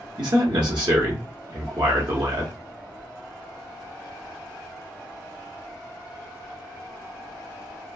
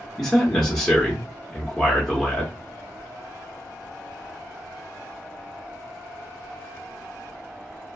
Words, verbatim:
"Is that necessary?" inquired the lad.